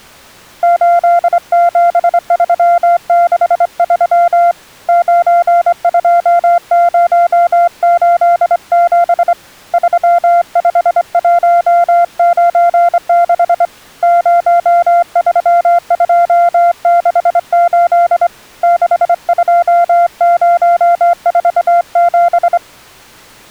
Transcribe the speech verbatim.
(no speech)